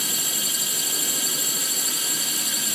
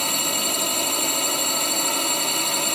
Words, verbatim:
(no speech)